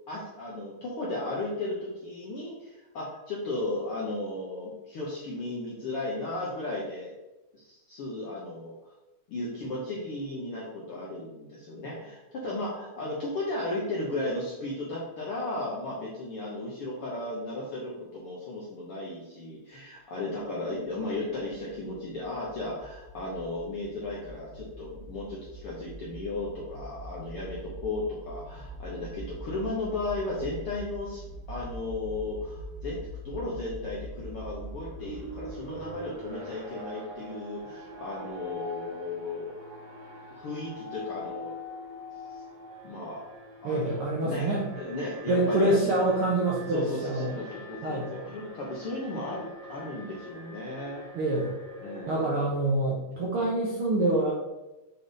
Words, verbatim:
ああの、徒歩で歩いてる時に、あ、ちょっと、あの、標識見、見づらいな、ぐらいで、す、あの、いう気持ちになることあるんですよね。ただ、まあ、あの、徒歩で歩いてるぐらいのスピードだったら、まあ別に、あの、後ろから流されることもそもそもないし、あれだから、いやまあ、ゆったりした気持ちで、ああ、じゃあ、あの、見えづらいから、ちょっと、もうちょっと近づいてみようとか、あの、やめとこうとか、あれだけど、車の場合は全体のス、あの、全、道路全体で車が動いているから、その流れを止めちゃいけないっていう、あの、雰囲気というか、あの、まあ、あええ、ありますね。ね、ね、やっぱり、プレッシャーを感じます、プレッシャーを。そうそうそうそうそうはい。多分そういうのもある、あるんでしょうね。ええ、だから、あの、都会に住んでおら